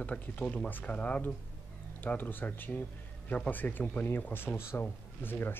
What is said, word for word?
Já está aqui todo mascarado, tá tudo certinho. Já passei aqui um paninho com a solução desengraxada.